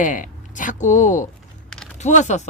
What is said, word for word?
자꾸 두었었어.